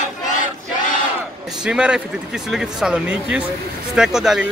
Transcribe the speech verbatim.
Σήμερα οι φοιτητικοί σύλλογοι Θεσσαλονίκης στέκονται αλληλέγγυα